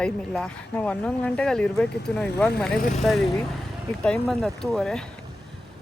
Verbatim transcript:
Time ಇಲ್ಲ. ನಾವು ಹನ್ನೊಂದು ಗಂಟೆಗೆ ಅಲ್ಲಿ ಇರಬೇಕಿತ್ತು. ನಾವು ಇವಾಗ ಮನೆ ಬಿಡ್ತಾ ಇದ್ದೀವಿ. ಈಗ ಟೈಮ್ ಬಂದು ಹತ್ತೂವರೆ.